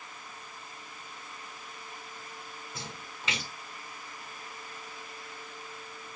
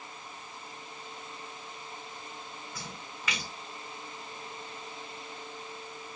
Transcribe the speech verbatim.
(no speech)